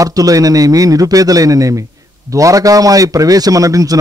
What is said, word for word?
ఆర్తులైననేమి నిరుపేదలైననేమి Dwarakamai ప్రవేశమనటించున